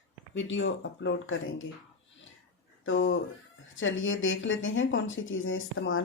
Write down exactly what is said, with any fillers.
Video upload करेंगे। तो चलिए देख लेते हैं कौन सी चीज़ें इस्तेमाल